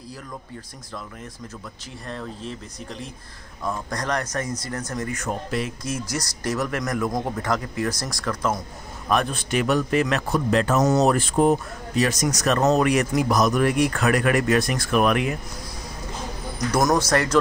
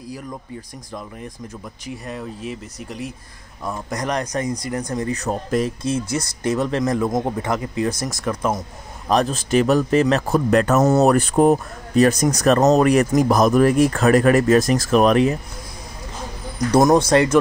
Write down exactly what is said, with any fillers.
Year lobe piercings डाल रहे हैं इसमें जो बच्ची है। और ये बेसिकली पहला ऐसा इंसिडेंस है मेरी शॉप पे कि जिस टेबल पे मैं लोगों को बिठा के पियर्सिंग्स करता हूँ, आज उस टेबल पे मैं खुद बैठा हूँ और इसको पियर्सिंग्स कर रहा हूँ। और ये इतनी बहादुर है कि खड़े खड़े पियर्सिंग्स करवा रही है। दोनों साइड जो